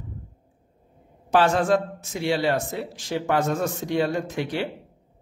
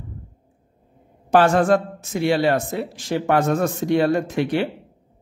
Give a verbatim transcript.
পাঁচ হাজার সিরিয়ালে আছে, সেই পাঁচ হাজার সিরিয়ালে থেকে